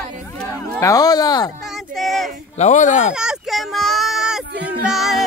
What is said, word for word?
La oda. La oda. Las que más